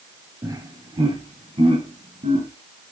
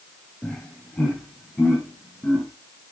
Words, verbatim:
(no speech)